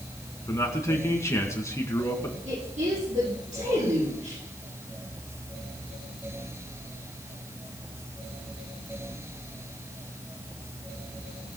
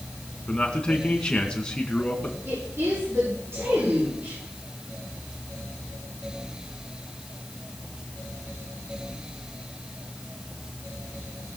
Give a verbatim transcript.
But not to take any chances, he drew up a... It is the deluge.